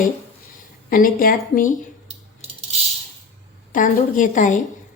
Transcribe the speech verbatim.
आणि त्यात मी तांदूळ घेत आहे.